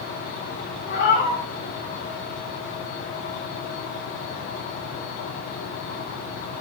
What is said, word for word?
(no speech)